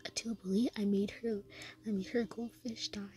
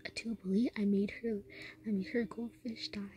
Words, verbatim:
to a bully. I made her I made her goldfish die.